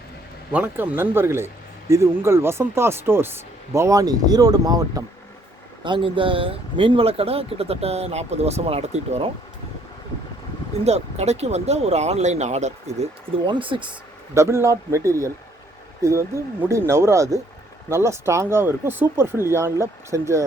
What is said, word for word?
வணக்கம் நண்பர்களே, இது உங்கள் வசந்தா ஸ்டோர்ஸ், பவானி, ஈரோடு மாவட்டம். நாங்கள் இந்த மீன்வள கடை கிட்டத்தட்ட நாற்பது வருஷமாக நடத்திட்டு வரோம். இந்த கடைக்கு வந்து ஒரு ஆன்லைன் ஆர்டர். இது இது one six double not material. இது வந்து முடி நவராது, நல்லா ஸ்ட்ராங்காகவும் இருக்கும். சூப்பர் ஃபில் யானில் செஞ்ச